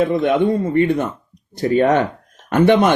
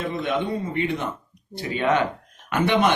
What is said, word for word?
அதுவும் வீடுதான். சரியா? அந்த மாதிரி